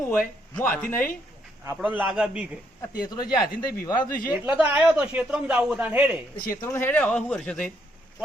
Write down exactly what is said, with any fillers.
હોય હું હાથી નહીં આપડો લાગે બીક તેતરો જે હાથી બીવાતું છે એટલે તો આવ્યો તો ક્ષેત્રો માં જવું તા હેડે ક્ષેત્રો હેડે હવે શું કરશો થઈ